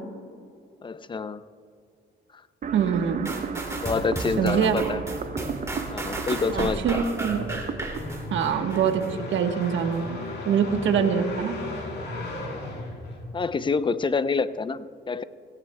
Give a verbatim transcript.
अच्छा। हुँ, हुँ। बहुत अच्छे इंसान समझे को आप? पता है। हाँ, बिल्कुल समझ अच्छी पा हूँ हाँ, बहुत अच्छी प्यारी सी इंसान हूँ। तो मुझे खुद से डर नहीं लगता ना। हाँ, किसी को खुद से डर नहीं लगता ना, क्या